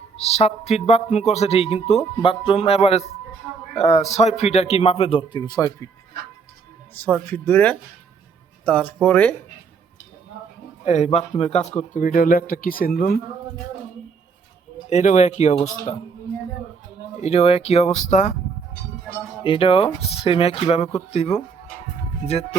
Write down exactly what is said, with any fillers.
সাত fit bathroom করছে ঠিক, কিন্তু বাথরুম এভারেজ ছয় ফিট আর কি মাপে ধরতে হবে, ছয় ফিট ছয় ফিট ধরে তারপরে এই বাথরুমের কাজ করতে হবে। এটা হলো একটা কিচেন রুম, এটাও একই অবস্থা, এটাও একই অবস্থা, এটাও সেম একইভাবে করতে হইব। যেহেতু